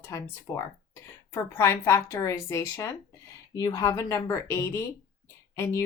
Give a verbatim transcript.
times four. For prime factorization, you have a number eighty and you